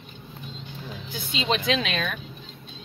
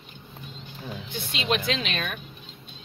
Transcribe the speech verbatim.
to see what's in there.